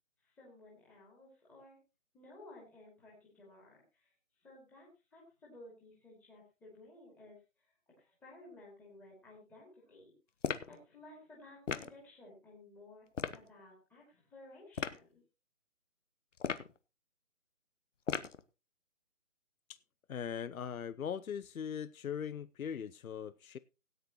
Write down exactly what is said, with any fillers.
someone else, or no one in particular. So that flexibility suggests the brain is experimenting with identity. It's less about prediction and more about exploration. And I've noticed it during periods of change.